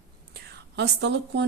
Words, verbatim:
Hastalık